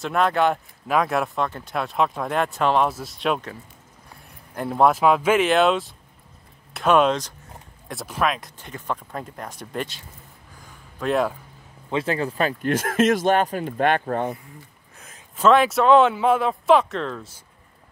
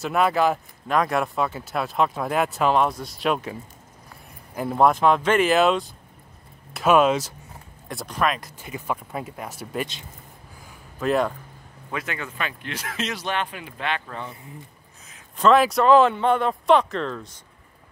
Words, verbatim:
So now I got, now I gotta fucking tell, talk to my dad, tell him I was just joking. And watch my videos, cause it's a prank. Take a fucking prank, you bastard bitch. But yeah, what do you think of the prank? He was, he was laughing in the background. Pranks are on, motherfuckers!